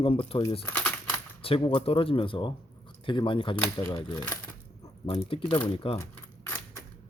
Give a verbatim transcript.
중간부터 이제 재고가 떨어지면서 되게 많이 가지고 있다가 이제 많이 뜯기다 보니까